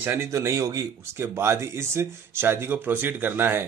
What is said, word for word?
निशानी तो नहीं होगी, उसके बाद ही इस शादी को प्रोसीड करना है।